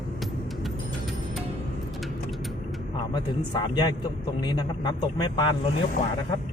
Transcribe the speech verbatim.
มาถึงสามแยกตรงนี้นะครับน้ำตกแม่ปานเราเลี้ยวขวานะครับ